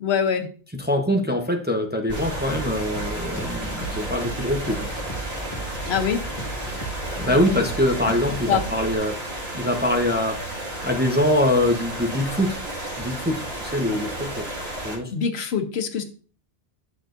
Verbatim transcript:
Ouais, ouais. Tu te rends compte qu'en fait, heu, tu as des gens quand même, heu, qui ont pas beaucoup de recul. Ah oui? Bah oui, parce que, par exemple, il va Pourquoi? parler, heu, il va parler à à des gens, heu, de de Bigfoot. Bigfoot, tu sais le le truc, heu, le monstre. Bigfoot, qu'est-ce que c